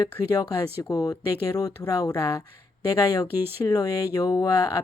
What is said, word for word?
그려가지고 내게로 돌아오라. 내가 여기 실로의 여호와